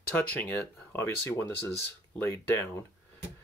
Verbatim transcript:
touching it, obviously when this is laid down,